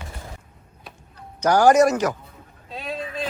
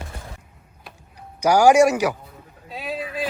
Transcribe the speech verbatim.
ചാടി ഇറങ്ങിക്കോ.